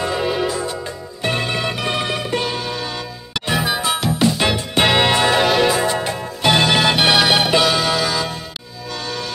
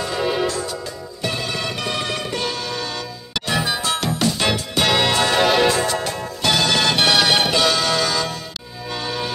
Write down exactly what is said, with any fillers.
(no speech)